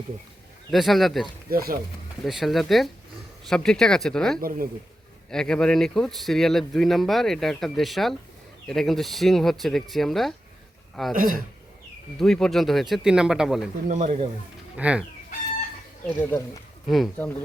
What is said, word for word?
দেশাল জাতের দেশাল দেশাল জাতের সব ঠিকঠাক আছে তো না? একেবারে নিখুঁত। সিরিয়ালের দুই নাম্বার, এটা একটা দেশাল, এটা কিন্তু সিং হচ্ছে দেখছি আমরা। আচ্ছা দুই পর্যন্ত হয়েছে, তিন নাম্বারটা বলেন। তিন নাম্বার এটা হ্যাঁ, এটা দেখেন হুম